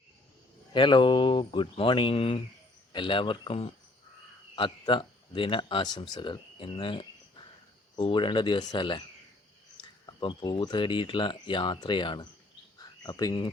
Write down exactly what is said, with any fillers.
Hello, good morning. എല്ലാവർക്കും അത്ത ദിന ആശംസകൾ. ഇന്ന് പൂവിടേണ്ട ദിവസമല്ലേ, അപ്പം പൂവ് തേടിയിട്ടുള്ള യാത്രയാണ്. അപ്പം